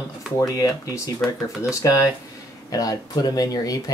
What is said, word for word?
a forty amp D C breaker for this guy, and I'd put them in your E-pan